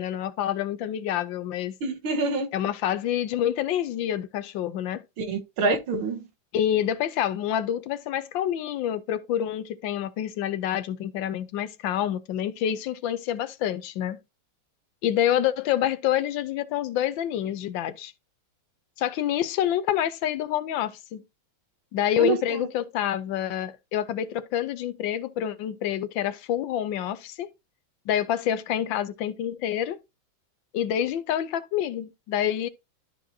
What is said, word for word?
Não é uma palavra muito amigável, mas é uma fase de muita energia do cachorro, né? Sim, trai tudo. E daí eu pensei, ah, um adulto vai ser mais calminho, eu procuro um que tenha uma personalidade, um temperamento mais calmo também, porque isso influencia bastante, né? E daí eu adotei o Bartô, ele já devia ter uns dois aninhos de idade. Só que nisso eu nunca mais saí do home office. Daí o emprego que eu tava, eu acabei trocando de emprego por um emprego que era full home office. Daí eu passei a ficar em casa o tempo inteiro. E desde então ele tá comigo. Daí